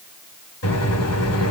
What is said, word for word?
(no speech)